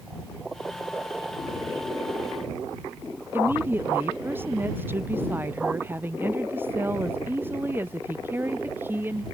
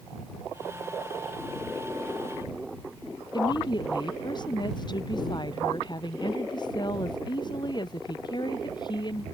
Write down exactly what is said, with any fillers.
Immediately, Frisinet stood beside her, having entered the cell as easily as if he carried the key in